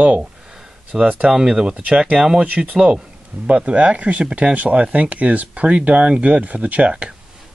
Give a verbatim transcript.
low. So that's telling me that with the Czech ammo it shoots low. But the accuracy potential, I think, is pretty darn good for the Czech.